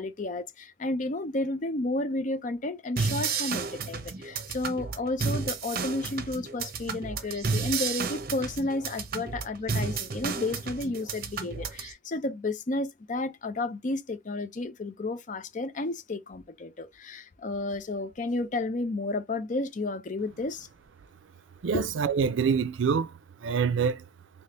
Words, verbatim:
quality ads, and you know there will be more video content and short form entertainment. So also the automation tools for speed and accuracy, and there will be personalized advert- advertising, you know based on the user behavior. So the business that adopt these technology will grow faster and stay competitive. Uh, so can you tell me more about this? Do you agree with this? Yes, I agree with you. And uh,